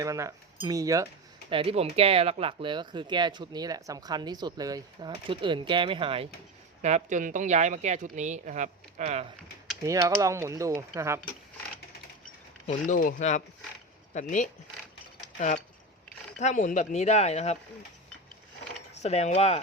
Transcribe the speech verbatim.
มันอะมีเยอะแต่ที่ผมแก้หลักๆเลยก็คือแก้ชุดนี้แหละสำคัญที่สุดเลยนะครับชุดอื่นแก้ไม่หายนะครับจนต้องย้ายมาแก้ชุดนี้นะครับอ่าทีนี้เราก็ลองหมุนดูนะครับหมุนดูนะครับแบบนี้นะครับถ้าหมุนแบบนี้ได้นะครับแสดงว่า